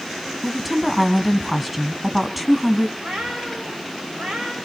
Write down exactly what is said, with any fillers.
With the timber island in question, about two hundred